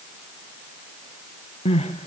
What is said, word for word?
Mm.